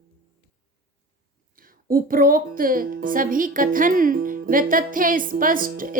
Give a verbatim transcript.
उपरोक्त सभी कथन व तथ्य स्पष्ट